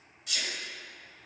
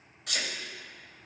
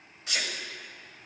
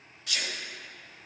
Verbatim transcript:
(no speech)